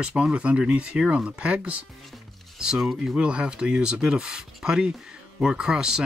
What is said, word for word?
correspond with underneath here on the pegs. So you will have to use a bit of putty or cross